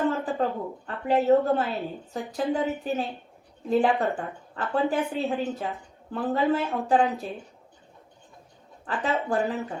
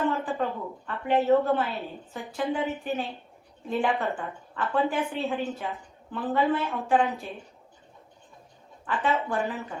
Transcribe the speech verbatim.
समर्थ प्रभू आपल्या योगमायेने स्वच्छंद रीतीने लीला करतात. आपण त्या श्रीहरींच्या मंगलमय अवतारांचे आता वर्णन करा.